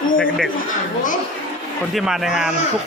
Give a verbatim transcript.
เด็กๆคนที่มาในงานทุก